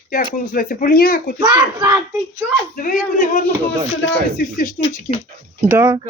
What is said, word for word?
Як воно називається? Поліняку? Папа, ти чого? Диви, як вони гарно повиставлялися всі штучки. Да.